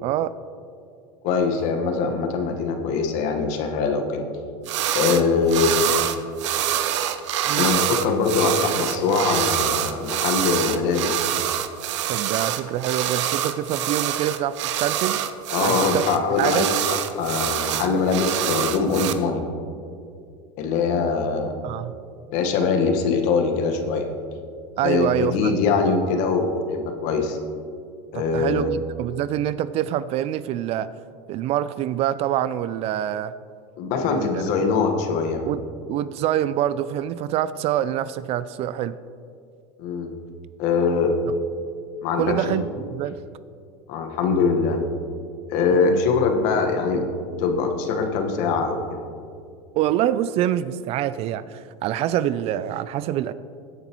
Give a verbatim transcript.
آه. كويس، هي مثلًا عامةً مدينة كويسة يعني وشغالة وكده. آآ أنا بافكّر برضه أفتح مشروع محل ملابس. طب ده فكرة حلوة بس أنت بتفهم فيهم وكده بتعرف تسترسل؟ يعني آه، تفتح بافهم كل حاجة؟ حاجة. آآ محل ملابس هدوم old money اللي هي آه. اللي هي شبه اللبس الإيطالي كده شوية. آآ أيوه، أيوه جديد فاهمك. يعني وكده وهيبقى كويس. طب ده حلو جدًا، آآ وبالذات إن أنت بتفهم فاهمني في ال في الmarketing بقى طبعًا وال بافهم في وال الديزاينات شوية. والد والdesign برضه فاهمني، فهتعرف تسوّق لنفسك يعني تسويق حلو. إمم. آآ طب ما كل ده عندكش حلو بالنسبة لك. آه، الحمد لله. آآ شغلك بقى يعني بتبقى بتشتغل كام ساعة أو كده؟ والله بُص هي مش بالساعات، هي على حسب ال على حسب الأ